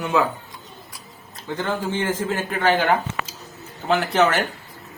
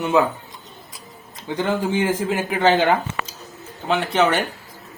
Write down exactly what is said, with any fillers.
Number मित्रांनो तुम्ही recipe नक्की ट्राय करा, तुम्हाला नक्की आवडेल.